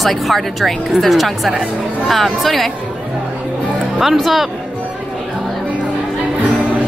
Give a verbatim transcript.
It's like hard to drink because mm-hmm. there's chunks in it. Um, so anyway, bottoms up.